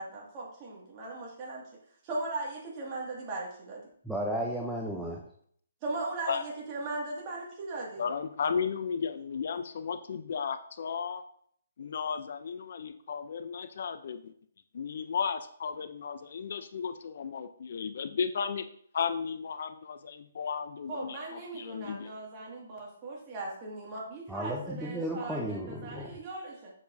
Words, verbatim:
خب چی میگی؟ من مشکلم چیه؟ شما رأی یکی که من دادی برای چی دادی؟ با رأی من اومد. شما اون رأی یکی که من دادی برای چی دادی؟ دارم همینو میگم میگم شما تو ده تا نازنین رو مگه کاور نکرده بودی؟ نیما از کاور نازنین داشت میگفت شما مافیایی، باید بفهمی هم نیما هم نازنین با هم دوگانه. خب من نمیدونم نازنین بازپرسی است که نیما بی ترس بهش تارگت بزنه یا یارشه.